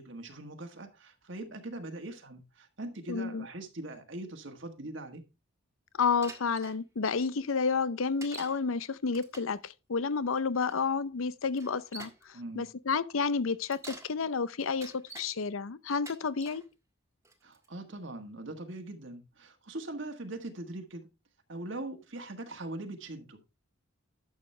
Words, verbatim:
لمّا يشوف المكافأة، فيبقى كده بدأ يفهم، فأنتِ كده إمم. لاحظتِ بقى أي تصرفات جديدة عليه؟ آه فعلًا، بقى ييجي كده يقعد جنبي أول ما يشوفني جِبت الأكل، ولمّا باقول له بقى اقعد بيستجيب أسرع، بس إمم. ساعات يعني بيتشتت كده لو في أي صوت في الشارع، هل ده طبيعي؟ آه طبعًا، ده طبيعي جدًا، خصوصًا بقى في بداية التدريب كده، أو لو في حاجات حواليه بتشدّه.